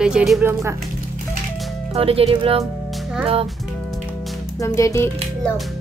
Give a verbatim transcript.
Udah jadi belum kak? Kau udah jadi belum? Hah? Belum. Belum jadi. Belum.